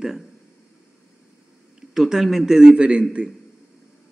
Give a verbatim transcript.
totalmente diferente.